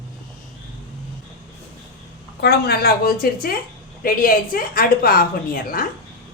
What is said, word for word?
குழம்பு நல்லா கொதிச்சிருச்சு, ரெடி ஆயிடுச்சு. அடுப்பை ஆஃப் பண்ணிடலாம்.